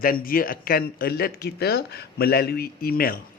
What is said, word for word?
dan dia akan alert kita melalui email.